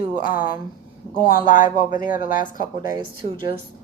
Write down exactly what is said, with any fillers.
to um, go on live over there the last couple of days too, just